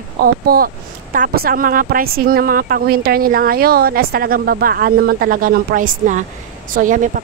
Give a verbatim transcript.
Opo. Tapos ang mga pricing ng mga pang winter nila ngayon is talagang babaan naman talaga ng price na. So yan, may